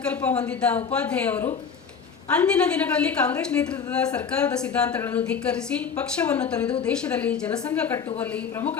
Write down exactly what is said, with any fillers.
ಸಂಕಲ್ಪ ಹೊಂದಿದ್ದ ಉಪಾಧ್ಯಾಯವರು ಅಂದಿನ ದಿನಗಳಲ್ಲಿ ಕಾಂಗ್ರೆಸ್ ನೇತೃತ್ವದ ಸರ್ಕಾರದ ಸಿದ್ಧಾಂತಗಳನ್ನು ಧಿಕ್ಕರಿಸಿ ಪಕ್ಷವನ್ನು ತೊರೆದು ದೇಶದಲ್ಲಿ ಜನಸಂಘ ಕಟ್ಟುವಲ್ಲಿ ಪ್ರಮುಖ